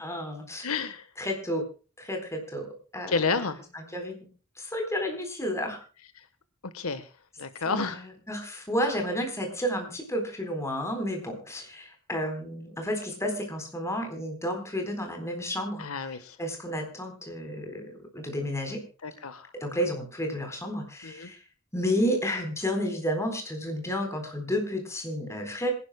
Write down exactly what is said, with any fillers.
Ah, très tôt, très, très tôt, heu, Quelle heure? cinq heures et dem cinq heures et demie-six heures. OK, d'accord. C'est, heu, parfois, j'aimerais bien que ça tire un petit peu plus loin, mais bon. Hem, en fait, ce qui se passe, c'est qu'en ce moment, ils dorment tous les deux dans la même chambre Ah oui. parce qu'on a le temps de de déménager. D'accord. Donc là, ils auront tous les deux leur chambre. Mmh mh. Mais, heu, bien évidemment, tu te doutes bien qu'entre deux petits, heu, frères